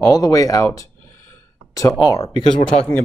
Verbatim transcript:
all the way out to R, because we're talking